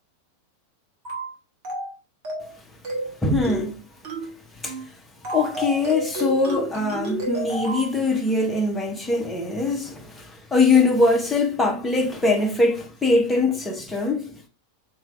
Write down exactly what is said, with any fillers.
Hmm. Okay, so um, maybe the real invention is a universal public benefit patent system